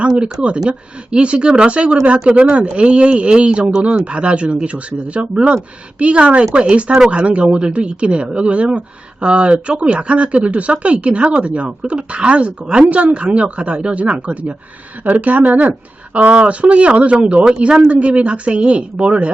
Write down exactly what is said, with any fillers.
확률이 크거든요. 이 지금 러셀 그룹의 학교들은 에이에이에이 정도는 받아주는 게 좋습니다. 그죠? 물론 B가 하나 있고 A스타로 가는 경우들도 있긴 해요. 여기 왜냐면 어, 조금 약한 학교들도 섞여 있긴 하거든요. 그러니까 다 완전 강력하다 이러지는 않거든요. 이렇게 하면은 어, 수능이 어느 정도 이, 삼 등급인 학생이 뭐를 해요?